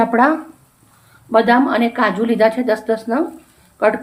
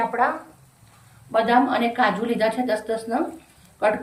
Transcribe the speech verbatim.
આપણા બદામ અને કાજુ લીધા છે દસ દસ નંગ કટ